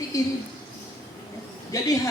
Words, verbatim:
Jadi